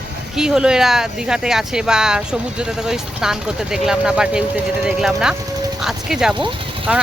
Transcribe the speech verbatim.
কি হলো এরা দীঘাতে আছে বা সমুদ্রতে তো স্নান করতে দেখলাম না বা ঢেউতে যেতে দেখলাম না। আজকে যাব, কারণ